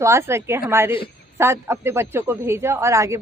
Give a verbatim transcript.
विश्वास रख के हमारे साथ अपने बच्चों को भेजा और आगे